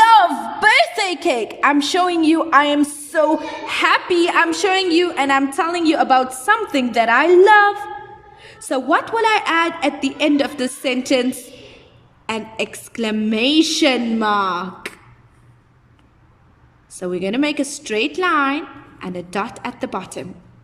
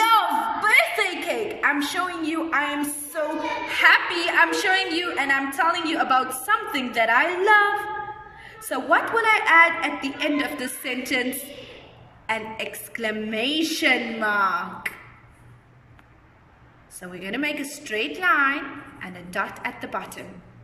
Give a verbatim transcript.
love birthday cake. I'm showing you I am so happy. I'm showing you and I'm telling you about something that I love. So what will I add at the end of this sentence? An exclamation mark. So we're going to make a straight line and a dot at the bottom.